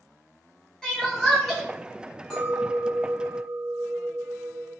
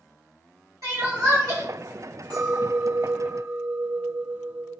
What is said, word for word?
They don't love me.